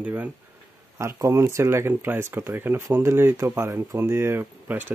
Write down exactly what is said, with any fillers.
দিবেন আর কমেন্টসে লেখেন প্রাইস কত। এখানে ফোন দিলেই তো পারেন, ফোন দিয়ে প্রাইসটা